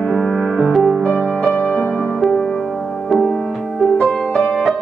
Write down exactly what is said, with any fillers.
(no speech)